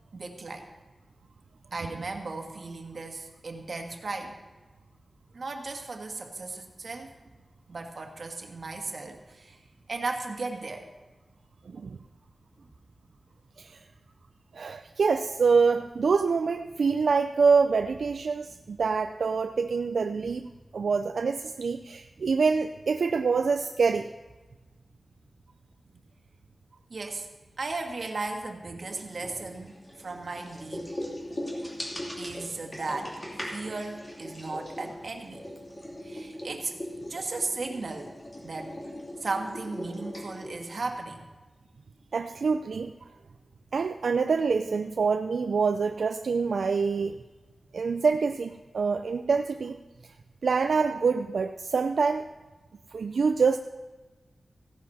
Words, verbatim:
decline. I remember feeling this intense pride, not just for the success itself, but for trusting myself enough to get there. Yes, uh, those moments feel like uh, meditations that uh, taking the leap was unnecessary, even if it was uh, scary. Yes, I have realized the biggest lesson from my leap is that fear is not an enemy. It's just a signal that something meaningful is happening. Absolutely. And another lesson for me was uh, trusting my intensity. Uh, intensity. Plan are good, but sometimes you just